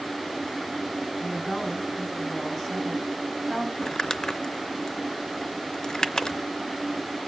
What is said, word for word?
And the goal is the world-centered health.